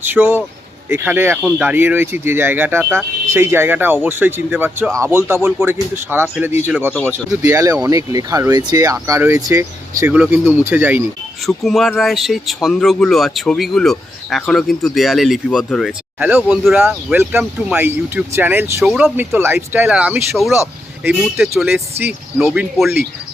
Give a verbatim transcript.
So এখানে এখন দাঁড়িয়ে রয়েছি যে জায়গাটা, সেই জায়গাটা অবশ্যই চিনতে পারছো। আবল তাবল করে কিন্তু সারা ফেলে দিয়েছিল গত বছর, কিন্তু দেয়ালে অনেক লেখা রয়েছে, আঁকা রয়েছে, সেগুলো কিন্তু মুছে যায়নি। সুকুমার রায়ের সেই ছন্দ্রগুলো আর ছবিগুলো এখনও কিন্তু দেয়ালে লিপিবদ্ধ রয়েছে। হ্যালো বন্ধুরা, welcome to my YouTube channel Sourav Mitra lifestyle. আর আমি সৌরভ এই মুহূর্তে চলে এসেছি নবীন পল্লী।